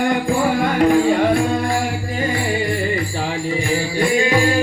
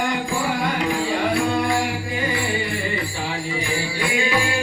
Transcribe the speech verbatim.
कोणाची